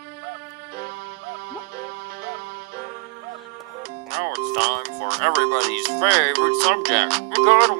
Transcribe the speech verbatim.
Now it's time for everybody's favorite subject, Good